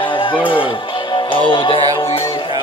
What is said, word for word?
Bird. Oh, that we